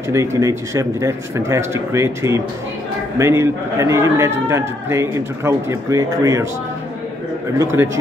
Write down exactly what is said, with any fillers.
In nineteen ninety-seven, that was fantastic, great team. Many, many lads went on to play inter-county, have great careers. I'm looking at you.